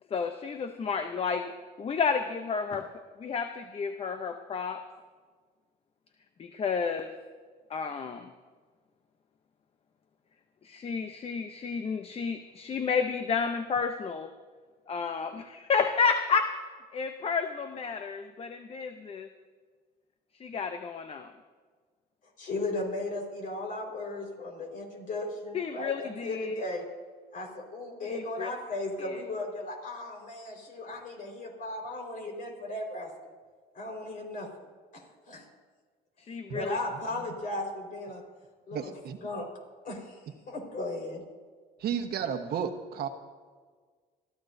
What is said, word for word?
So she's a smart, like, we got to give her her, we have to give her her props because um, she, she, she, she, she may be dumb in personal, um, in personal matters, but in business, she got it going on. Sheila done made us eat all our words from the introduction. She really did. I said, ooh, egg on our face, because we were up there like, oh man, Sheila, I need to hear Bob. I don't want to hear nothing for that rascal. I don't want to hear nothing. She really. But I apologize for being a little skunk. Go ahead. He's got a book called